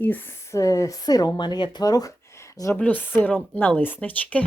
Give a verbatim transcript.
із сиром. У мене є творог. Зроблю з сиром налиснички.